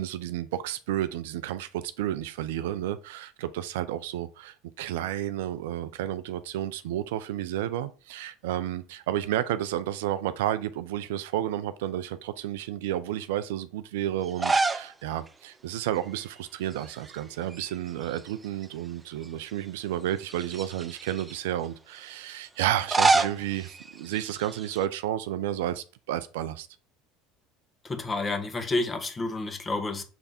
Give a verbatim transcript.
so diesen Box-Spirit und diesen Kampfsport-Spirit nicht verliere, ne? Ich glaube, das ist halt auch so ein kleiner, äh, kleiner Motivationsmotor für mich selber. Ähm, aber ich merke halt, dass, dass es dann auch mal Tage gibt, obwohl ich mir das vorgenommen habe, dann, dass ich halt trotzdem nicht hingehe, obwohl ich weiß, dass es gut wäre. Und ja, es ist halt auch ein bisschen frustrierend als das Ganze, ja, ein bisschen äh, erdrückend und äh, ich fühle mich ein bisschen überwältigt, weil ich sowas halt nicht kenne bisher. Und ja, ich weiß nicht, irgendwie sehe ich das Ganze nicht so als Chance, sondern mehr so als, als Ballast. Total, ja, die verstehe ich absolut und ich glaube, es